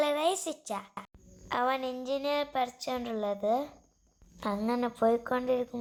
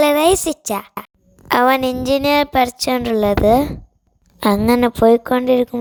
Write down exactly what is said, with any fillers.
രസിച്ച അവൻ എഞ്ചിനീയർ പഠിച്ചുകൊണ്ടുള്ളത്. അങ്ങനെ പോയിക്കൊണ്ടിരിക്കും